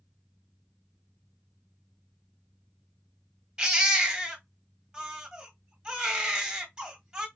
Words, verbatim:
(no speech)